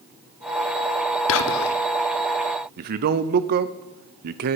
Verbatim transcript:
If you don't look up, you can't